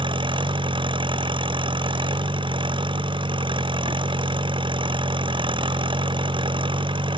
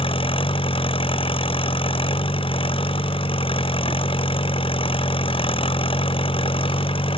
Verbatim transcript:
(no speech)